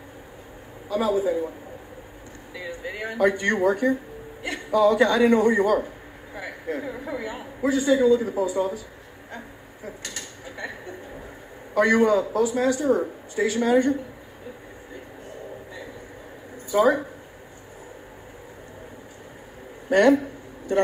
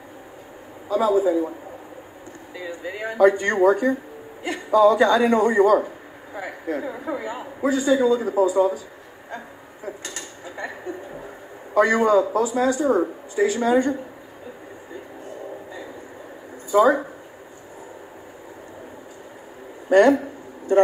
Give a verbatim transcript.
I'm not with anyone. Are you videoing? Are, do you work here? Yeah. Oh, okay. I didn't know who you were. Right. Yeah. Who are we all? We're just taking a look at the post office. Oh. Okay. Are you a postmaster or station manager? Sorry? Ma'am?